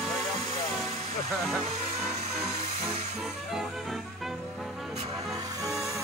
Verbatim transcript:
Right out the